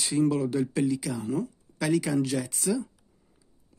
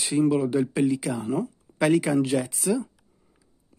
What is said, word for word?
simbolo del pellicano, Pelican Jets,